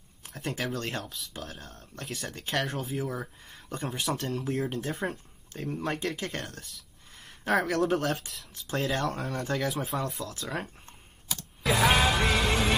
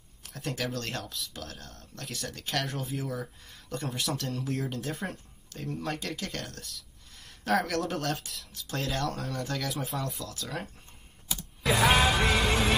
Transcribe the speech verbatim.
I think that really helps. But uh, like I said, the casual viewer looking for something weird and different, they might get a kick out of this. Alright, we got a little bit left. Let's play it out, and I'll tell you guys my final thoughts, alright?